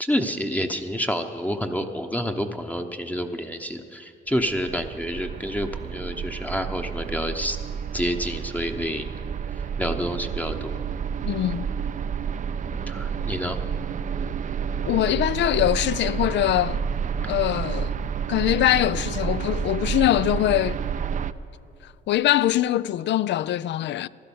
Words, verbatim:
这也也挺少的。我很多我跟很多朋友平时都不联系的，就是感觉这跟这个朋友就是爱好什么比较接近，所以可以聊的东西比较多。嗯，你呢？我一般就有事情或者呃，感觉一般有事情，我不我不是那种就会，我一般不是那个主动找对方的人。